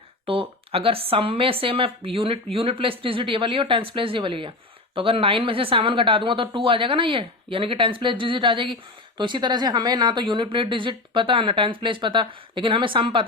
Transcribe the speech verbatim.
तो अगर सम में से मैं यूनिट यूनिट प्लेस डिजिट ये वाली है और टेंस प्लेस ये वाली है, तो अगर नाइन में से सेवन घटा दूंगा तो टू आ जाएगा ना ये, यानी कि टेंस प्लेस डिजिट आ जाएगी। तो इसी तरह से हमें ना तो यूनिट प्लेस डिजिट पता ना टेंस प्लेस पता, लेकिन हमें सम पता